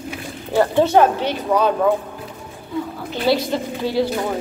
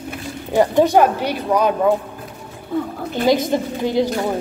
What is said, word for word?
Yeah, there's that big rod, bro. Oh, okay. It makes the biggest noise.